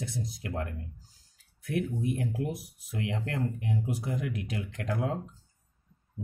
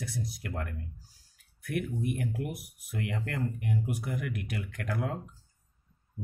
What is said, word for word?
Sections के बारे में। फिर वी एनक्लोज, सो यहाँ पे हम एनक्लोज कर रहे हैं डिटेल कैटलॉग,